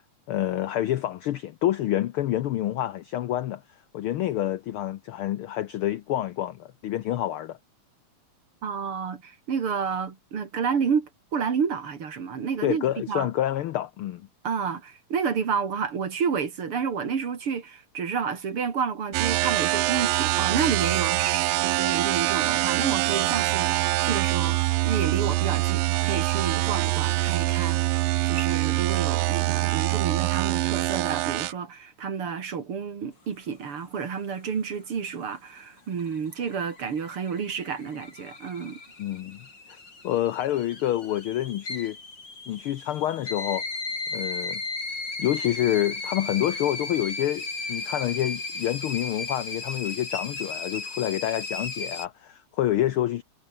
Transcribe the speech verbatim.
呃，还有一些纺织品，都是原跟原住民文化很相关的。我觉得那个地方就还还值得逛一逛的，里边挺好玩的。哦，那个那格兰林布兰领导还叫什么？那个对，那个地方。格算格兰林岛，嗯。啊，那个地方我还我去过一次，但是我那时候去只是啊随便逛了逛街，看了一些风景。哦，那里面有是就是研究一种文化，那我可以下次去的时候，那也离我比较近，可以去逛一逛，看一看。就是如果有那个原住民的他们的特色的，比如说他们的手工艺品啊，或者他们的针织技术啊，嗯，这个感觉很有历史感的感觉，嗯。嗯，呃，还有一个，我觉得你去你去参观的时候，呃，尤其是他们很多时候都会有一些，你看到一些原住民文化那些，他们有一些长者呀、就出来给大家讲解啊，会有一些时候去